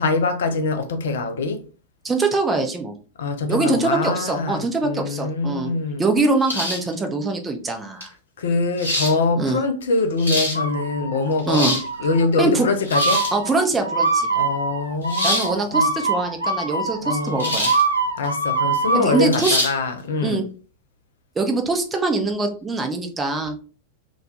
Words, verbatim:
다이바까지는 어떻게 가 우리? 전철 타고 가야지 뭐. 아, 전철 여긴 전철밖에 아, 없어. 어, 전철밖에 음, 없어. 어. 여기로만 가는 전철 노선이 또 있잖아. 그 더 프론트 응. rum에서는 뭐 먹어? 어. 이거 여기 여기 부, 브런치 가게? 어 브런치야 브런치. 어. 나는 워낙 토스트 좋아하니까 난 여기서 토스트 어. 먹을 거야. 알았어. 그럼 스몰 근데 토스트. 응. 응. 여기 뭐 토스트만 있는 거는 아니니까